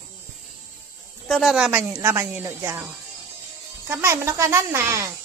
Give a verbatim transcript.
Ito na laman, laman yun dyan. Kamay, manok ka na na.